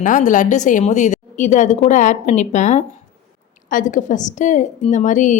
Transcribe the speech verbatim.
நான் அந்த லட்டு செய்யும் போது இது இது அது கூட ஆட் பண்ணிப்பேன். அதுக்கு ஃபஸ்ட்டு இந்த மாதிரி